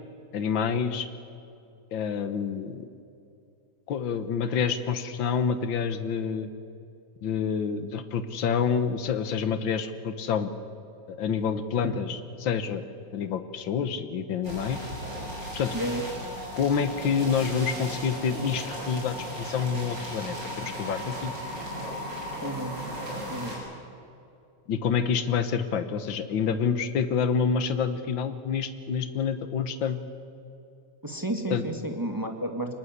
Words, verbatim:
animais, um, materiais de construção, materiais de, de, de reprodução, seja materiais de reprodução a nível de plantas, seja a nível de pessoas e de animais. Portanto, como é que nós vamos conseguir ter isto tudo à disposição no outro planeta? Temos que levar contigo. E como é que isto vai ser feito? Ou seja, ainda vamos ter que dar uma machadada final neste, neste planeta onde estamos. Sim, sim, Portanto, sim, sim. Mais, mais